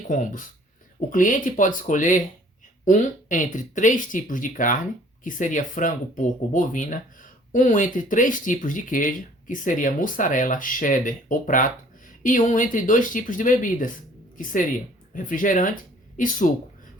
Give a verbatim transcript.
combos. O cliente pode escolher um entre três tipos de carne, que seria frango, porco ou bovina, um entre três tipos de queijo, que seria mussarela, cheddar ou prato, e um entre dois tipos de bebidas, que seria refrigerante e suco.